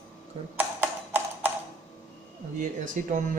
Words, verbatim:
अब ये ऐसी टोन में